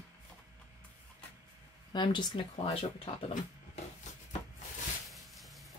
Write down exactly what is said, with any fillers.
And I'm just going to collage over top of them.